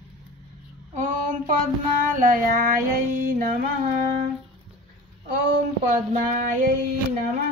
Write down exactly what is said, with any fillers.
ओम पद्मालयायै नमः। ओम पद्मायै नमः।